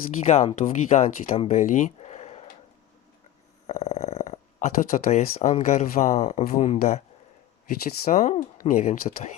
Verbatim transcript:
z gigantów, giganci tam byli. A to co to jest? Angar Wunde. Wiecie co? Nie wiem co to